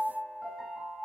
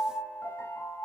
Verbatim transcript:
(no speech)